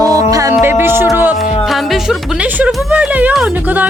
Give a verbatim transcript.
Oo, pembe bir şurup. Pembe şurup. Bu ne şurubu böyle ya? Ne kadar